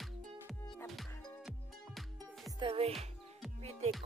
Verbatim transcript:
Yep. This is the way we take